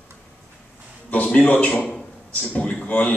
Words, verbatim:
dos mil ocho se publicó el